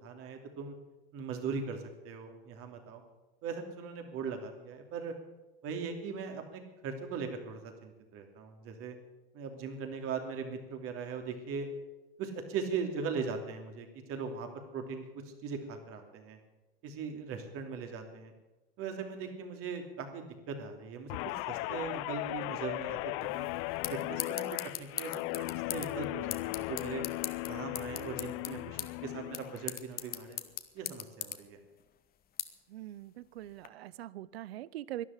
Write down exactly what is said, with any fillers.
खाना है तो तुम मज़दूरी कर सकते हो, यहाँ मत आओ। तो ऐसा कुछ उन्होंने बोर्ड लगा दिया है, पर वही है कि मैं अपने खर्चों को लेकर थोड़ा-सा चिंतित रहता हूँ। जैसे मैं अब जिम करने के बाद मेरे मित्र वगैरह है वो देखिए कुछ अच्छी-अच्छी जगह ले जाते हैं मुझे कि चलो वहाँ पर प्रोटीन की कुछ चीज़ें खाकर आते हैं, किसी रेस्टोरेंट में ले जाते हैं। तो ऐसे में देखिए मुझे काफ़ी दिक्कत आ रही है, मुझे कुछ सस्ते विकल्प भी नज़र नहीं आते कि मैं फ़िटनेस के लिए तकनीकी सस्ते विकल्प हो सकते हैं जो मेरे काम आएँ और जिनकी मेंबरशिप के साथ मेरा बजट भी ना बिगाड़े, ये समस्या हो रही है। हुँ, बिल्कुल ऐसा होता है कि कभी